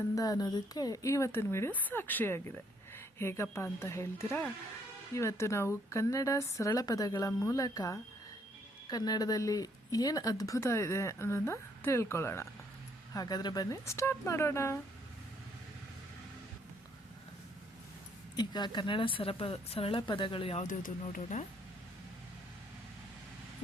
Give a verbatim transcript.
ಅಂದ ಅನ್ನೋದಕ್ಕೆ ಇವತ್ತಿನ ವಿಡಿಯೋ ಸಾಕ್ಷಿಯಾಗಿದೆ. ಹೇಗಪ್ಪ ಅಂತ ಹೇಳ್ತೀರಾ? ಇವತ್ತು ನಾವು ಕನ್ನಡ ಸರಳ ಪದಗಳ ಮೂಲಕ ಕನ್ನಡದಲ್ಲಿ ಏನು ಅದ್ಭುತ ಇದೆ ಅನ್ನೋದನ್ನ ತಿಳ್ಕೊಳ್ಳೋಣ. ಹಾಗಾದರೆ ಬನ್ನಿ ಸ್ಟಾರ್ಟ್ ಮಾಡೋಣ. ಈಗ ಕನ್ನಡ ಸರಪ ಸರಳ ಪದಗಳು ಯಾವುದ್ಯಾವುದು ನೋಡೋಣ.